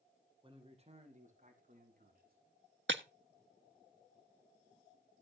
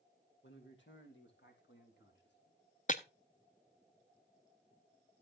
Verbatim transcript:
When we returned he was practically unconscious.